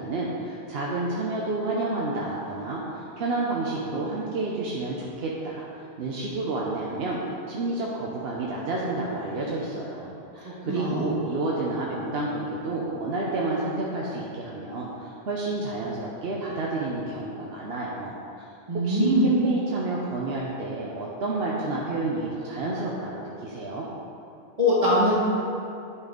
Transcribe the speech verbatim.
는 작은 참여도 환영한다거나 편한 방식으로 함께 해주시면 좋겠다는 식으로 안내하면 심리적 거부감이 낮아진다고 알려져 있어요. 그리고 그렇구나. 리워드나 명당 공유도 원할 때만 선택할 수 있게 하면 훨씬 자연스럽게 받아들이는 경우가 많아요. 혹시 음. 캠페인 참여 권유할 때 어떤 말투나 표현이 더 자연스럽다고 느끼세요? 어 나는